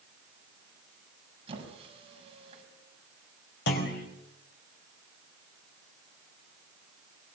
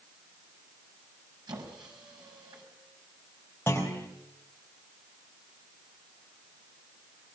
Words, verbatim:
(no speech)